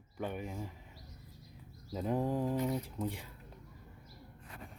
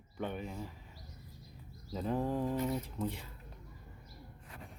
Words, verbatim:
rồi để nó trồng gì